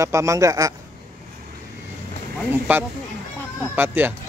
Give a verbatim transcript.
Berapa mangga, A? Empat. Empat ya.